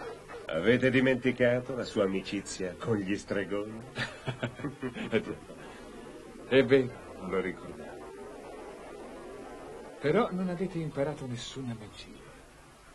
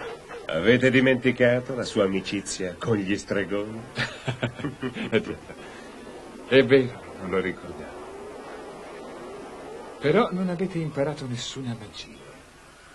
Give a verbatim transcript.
Avete dimenticato la sua amicizia con gli stregoni? È vero, non lo ricordiamo. Però non avete imparato nessuna magia.